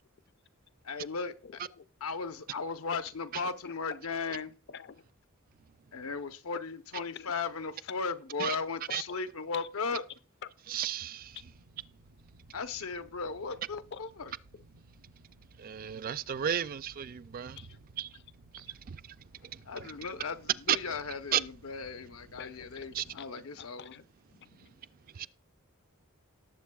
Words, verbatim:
Hey, look, I was I was watching the Baltimore game, and it was forty to twenty-five in the fourth. Boy, I went to sleep and woke up. I said, bro, what the fuck? Yeah, that's the Ravens for you, bro. I just knew, I just knew y'all had it in the bag. Like, oh yeah, they. I was like, it's over.